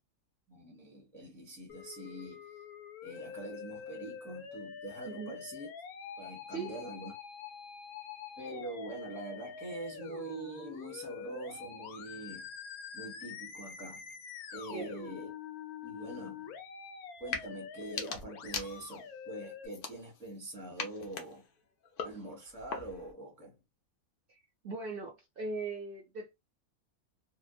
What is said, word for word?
Mm, el guisito así, eh, acá le decimos perico, tú, es algo Ujú. parecido, para cambiar Sí, algunas. Pero bueno, la verdad que es muy, muy sabroso, muy, muy típico acá. cierto. Eh, y bueno, cuéntame que aparte de eso, pues, ¿qué tienes pensado almorzar o, o qué? Bueno, eh,